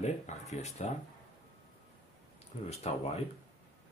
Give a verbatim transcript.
Aquí está. Pero está guay.